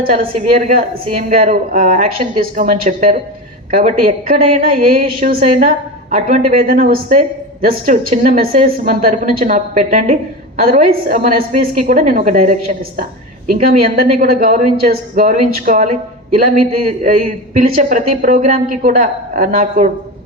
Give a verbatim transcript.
చాలా సివియర్గా సీఎం గారు యాక్షన్ తీసుకోమని చెప్పారు. కాబట్టి ఎక్కడైనా ఏ ఇష్యూస్ అయినా అటువంటి వేదన వస్తే జస్ట్ చిన్న మెసేజ్ మన తరపు నుంచి నాకు పెట్టండి. అదర్వైజ్ మన ఎస్పీఎస్కి కూడా నేను ఒక డైరెక్షన్ ఇస్తాను. ఇంకా మీ అందరినీ కూడా గౌరవించే గౌరవించుకోవాలి. ఇలా మీ పిలిచే ప్రతి ప్రోగ్రామ్కి కూడా నాకు